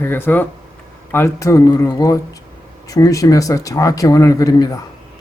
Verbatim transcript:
그래서 알트 누르고 중심에서 정확히 원을 그립니다.